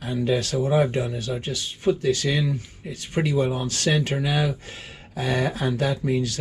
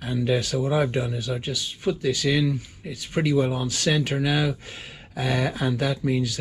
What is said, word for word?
And uh, so what I've done is I've just put this in. It's pretty well on center now, uh, and that means that